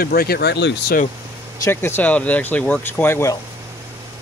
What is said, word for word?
break it right loose. So check this out, it actually works quite well.